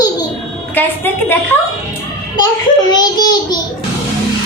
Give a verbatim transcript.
গাইসদেরকে দেখাও। দেখো মেয়ে দিদি